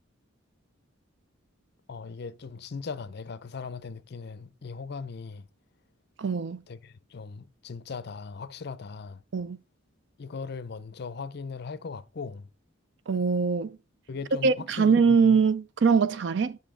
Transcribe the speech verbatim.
어, 이게 좀 진짜다. 내가 그 사람한테 느끼는 이 호감이 어, 되게 좀 진짜다, 확실하다. 어, 이거를 먼저 확인을 할 것 같고, 어, 그게 좀 그게 확실히, 가능, 그런 거 잘해?